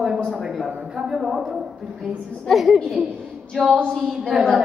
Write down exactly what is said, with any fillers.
podemos arreglarlo. En cambio, lo otro, pues, ¿qué dice usted? Mire, yo sí, de verdad.